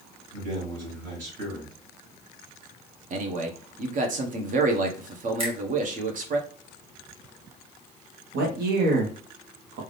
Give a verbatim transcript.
Again, was in high spirit. Anyway, you've got something very like the fulfillment of the wish you expressed. What year? Oh,